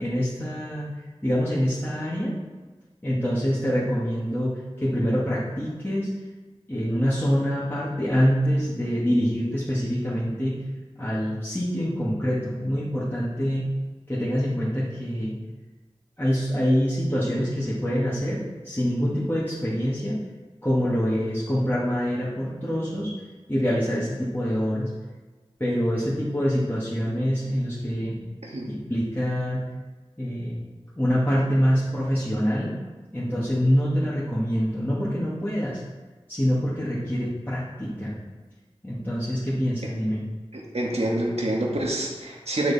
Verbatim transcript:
en esta, digamos, en esta área, entonces te recomiendo que primero practiques en una zona aparte antes de dirigirte específicamente al sitio en concreto. Es muy importante que tengas en cuenta que hay, s- hay situaciones que se pueden hacer sin ningún tipo de experiencia, como lo es comprar madera por trozos y realizar este tipo de obras. Pero este tipo de situaciones en los que implica eh, una parte más profesional, entonces no te la recomiendo, no porque no puedas, sino porque requiere práctica. Entonces, ¿qué piensas? Dime. Entiendo, entiendo. Pues sí,